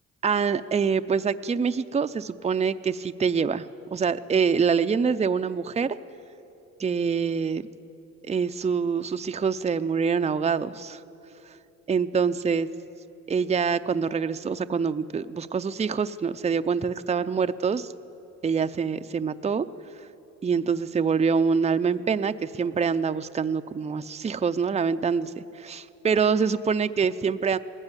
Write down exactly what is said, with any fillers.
Ah, eh, pues aquí en México se supone que sí te lleva. O sea, eh, la leyenda es de una mujer que eh, su- sus hijos se murieron ahogados. Entonces, ella cuando regresó, o sea, cuando empe- buscó a sus hijos, no, se dio cuenta de que estaban muertos, ella se, se mató y entonces se volvió un alma en pena que siempre anda buscando como a sus hijos, ¿no? Lamentándose. Pero se supone que siempre anda